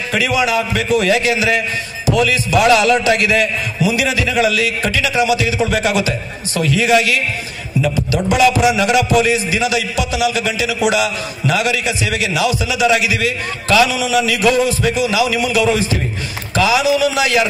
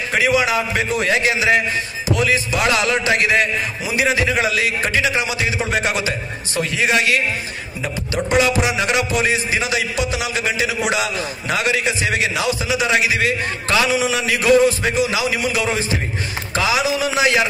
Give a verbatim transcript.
ಕಡಿವಾಣ ಹಾಕಬೇಕು. ಯಾಕೆಂದ್ರೆ ಪೊಲೀಸ್ ಬಹಳ ಅಲರ್ಟ್ ಆಗಿದೆ, ಮುಂದಿನ ದಿನಗಳಲ್ಲಿ ಕಠಿಣ ಕ್ರಮ ತೆಗೆದುಕೊಳ್ಬೇಕಾಗುತ್ತೆ. ಸೊ ಹೀಗಾಗಿ ದೊಡ್ಡಬಳ್ಳಾಪುರ ನಗರ ಪೊಲೀಸ್ ದಿನದ ಇಪ್ಪತ್ನಾಲ್ಕು ಗಂಟೆನೂ ಕೂಡ ನಾಗರಿಕ ಸೇವೆಗೆ ನಾವು ಸನ್ನದ್ಧರಾಗಿದ್ದೀವಿ. ಕಾನೂನನ್ನ ನೀವು ಗೌರವಿಸಬೇಕು, ನಾವು ನಿಮ್ಮನ್ನು ಗೌರವಿಸ್ತೀವಿ. ಕಾನೂನನ್ನ ಯಾರು